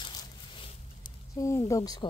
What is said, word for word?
Yung dogs ko.